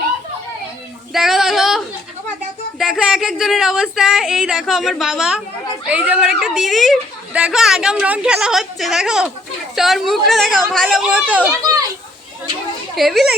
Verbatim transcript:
দেখো দেখো দেখো এক একজনের অবস্থা। এই দেখো আমার বাবা, এই যে আমার একটা দিদি, দেখো আগাম রং খেলা হচ্ছে, দেখো সবার মুখটা দেখো ভালো মতো হেভি।